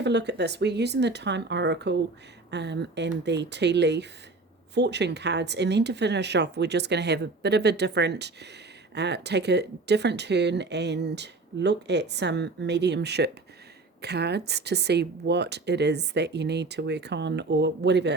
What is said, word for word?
Have a look at this. We're using the Time Oracle um, and the tea leaf fortune cards, and then to finish off we're just going to have a bit of a different uh, take a different turn and look at some mediumship cards to see what it is that you need to work on, or whatever